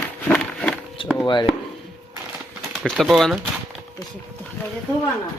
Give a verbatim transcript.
ચોવારે કેટલા પવાના પછી ધોવાના